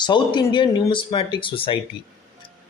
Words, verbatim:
South Indian Numismatic Society.